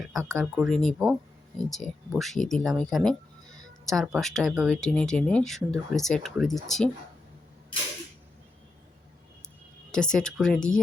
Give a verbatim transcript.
আকার করে নিব। এই যে বসিয়ে দিলাম, এখানে চার পাঁচটা এভাবে টেনে টেনে সুন্দর করে সেট করে দিচ্ছি। এটা সেট করে দিয়ে